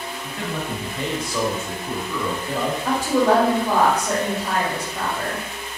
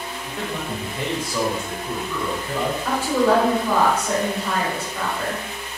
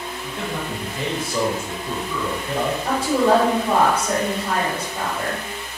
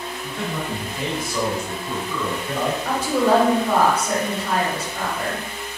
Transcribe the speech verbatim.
Good luck with the hay, so it's the crew, okay? Up to eleven o'clock, so any tire is proper.